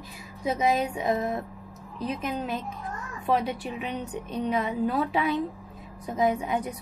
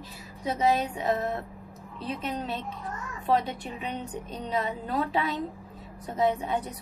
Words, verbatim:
So guys, uh, you can make for the children in uh, no time. So guys, I just